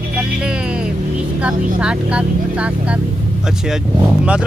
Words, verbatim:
कल्ले बीस का भी, साठ का भी, पचास का भी। अच्छा, मात्र